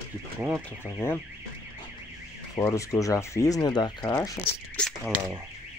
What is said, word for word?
E pronto, tá vendo? Fora os que eu já fiz, né, da caixa. Olha lá, ó.